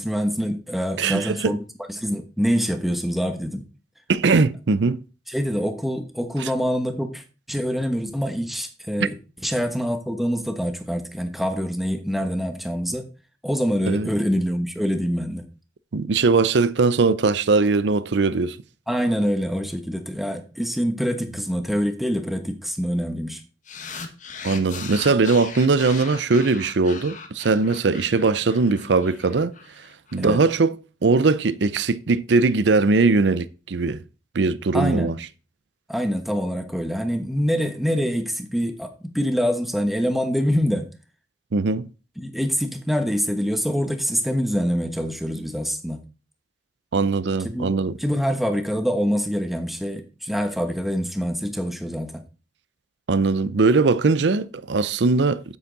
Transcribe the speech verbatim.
mühendisinin e, şahsen sorduğum siz ne iş yapıyorsunuz abi dedim. Hı hı. Şey dedi okul okul zamanında çok bir şey öğrenemiyoruz ama iş e, iş hayatına atıldığımızda daha çok artık yani kavruyoruz neyi, nerede ne yapacağımızı. O zaman öyle Evet. öğreniliyormuş öyle diyeyim ben de. İşe başladıktan sonra taşlar yerine oturuyor diyorsun. Aynen öyle o şekilde. Te- Yani işin pratik kısmı, teorik değil de pratik kısmı önemliymiş. Anladım. Mesela benim aklımda canlanan şöyle bir şey oldu. Sen mesela işe başladın bir fabrikada. Evet. Daha çok oradaki eksiklikleri gidermeye yönelik gibi bir durum mu Aynen. var? Aynen tam olarak öyle. Hani nere, nereye eksik bir biri lazımsa hani eleman demeyeyim de Hı hı. bir eksiklik nerede hissediliyorsa oradaki sistemi düzenlemeye çalışıyoruz biz aslında. Ki Anladım, bu, anladım. ki bu her fabrikada da olması gereken bir şey. Çünkü her fabrikada endüstri mühendisleri çalışıyor zaten. Anladım. Böyle bakınca aslında